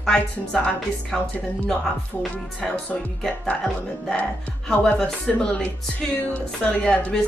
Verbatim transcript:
items that are discounted and not at full retail, so you get that element there. However, similarly to Celia, there is